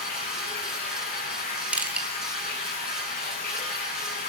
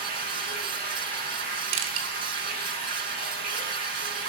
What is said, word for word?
(no speech)